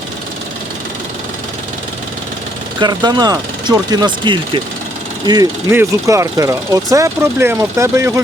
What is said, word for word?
кардана чорті наскільки і низу картера. Оце проблема, в тебе його